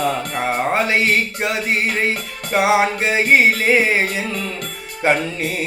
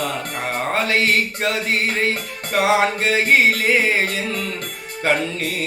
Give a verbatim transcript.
காலை கதிரை காண்கையிலே என் கண்ணீர்